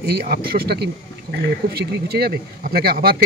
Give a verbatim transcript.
এই আফসোসটা কি খুব শীঘ্রই ঘুচে যাবে? আপনাকে আবার